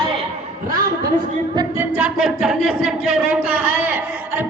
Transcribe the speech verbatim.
राम धनुष की पट्टे चाको चढ़ने से क्यों रोका है?